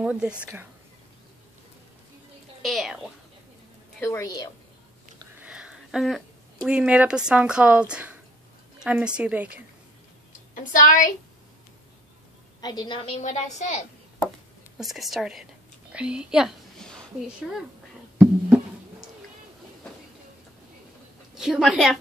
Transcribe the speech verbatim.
with this girl. Ew. Who are you? Um, we made up a song called I Miss You, Bacon. I'm sorry. I did not mean what I said. Let's get started. Ready? Yeah. Are you sure? Okay. You might have